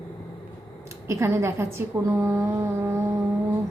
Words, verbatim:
এখানে দেখাচ্ছে কোনো